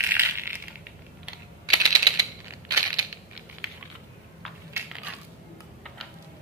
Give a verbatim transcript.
(no speech)